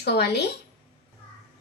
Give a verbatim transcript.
చేసుకోవాలి.